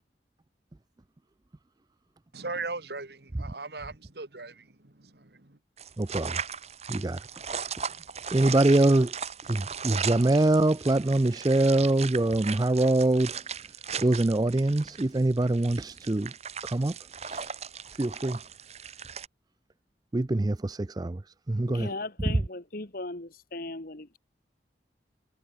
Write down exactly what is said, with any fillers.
Sorry, I was driving. I'm I'm still driving. Sorry. No problem. You got it. Anybody else? Jamel, Platinum, Michelle, um, Harold, those in the audience. If anybody wants to come up, feel free. We've been here for six hours. Mm-hmm. Go ahead. Yeah, I think when people understand what it